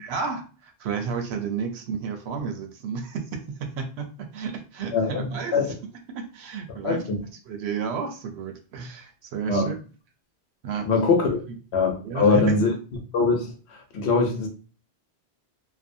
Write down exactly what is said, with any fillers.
Ja, vielleicht habe ich ja den nächsten hier vor mir sitzen. Ja, wer weiß. Vielleicht ist es bei dir ja auch so gut. Sehr ja. schön. Ja. Mal gucken. Ja, ja, aber dann sind, glaube ich, glaube ich,